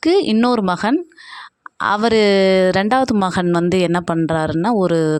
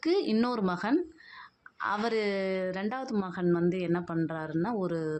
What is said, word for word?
இன்னொரு மகன். அவர் ரெண்டாவது மகன் வந்து என்ன பண்ணுறாருன்னா ஒரு